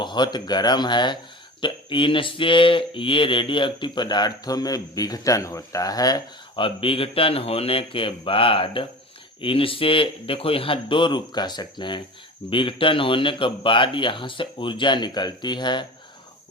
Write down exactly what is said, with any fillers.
बहुत गर्म है, तो इनसे ये रेडियो एक्टिव पदार्थों में विघटन होता है और विघटन होने के बाद इनसे देखो यहाँ दो रूप कह सकते हैं। विघटन होने के बाद यहाँ से ऊर्जा निकलती है,